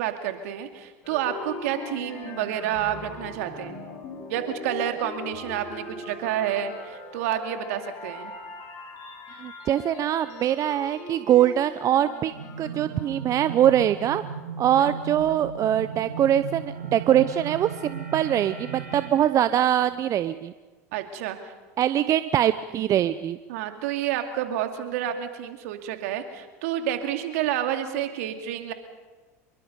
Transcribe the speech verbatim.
बात करते हैं तो आपको क्या थीम वगैरह आप रखना चाहते हैं या कुछ कलर कॉम्बिनेशन आपने कुछ रखा है तो आप ये बता सकते हैं। जैसे ना मेरा है कि गोल्डन और पिंक जो थीम है वो रहेगा और जो डेकोरेशन डेकोरेशन है वो सिंपल रहेगी, मतलब बहुत ज़्यादा नहीं रहेगी। अच्छा, एलिगेंट टाइप की रहेगी। हाँ, तो ये आपका बहुत सुंदर आपने थीम सोच रखा है। तो डेकोरेशन के अलावा जैसे केटरिंग